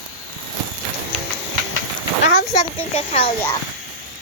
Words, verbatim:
I have something to tell you.